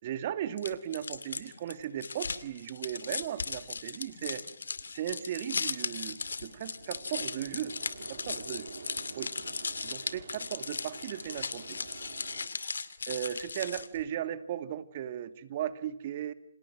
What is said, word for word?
J'ai jamais joué à Final Fantasy. Je connaissais des potes qui jouaient vraiment à Final Fantasy. C'est, c'est une série de, de presque quatorze jeux. quatorze, oui. Ils ont fait quatorze parties de Final Fantasy. Euh, c'était un R P G à l'époque, donc euh, tu dois cliquer.